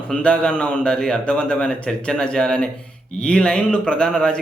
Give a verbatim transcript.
హుందాగా ఉండాలి, అర్థవంతమైన చర్చన చేయాలని ఈ లైన్లు ప్రధాన రాజకీయ